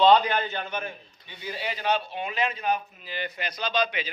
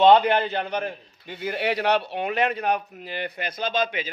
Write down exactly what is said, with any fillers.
ਆ ਵਿਆਹ ਦੇ ਜਾਨਵਰ ਵੀ ਵੀਰ ਇਹ ਜਨਾਬ ਆਨਲਾਈਨ ਜਨਾਬ ਫੈਸਲਾਬਾਦ ਭੇਜ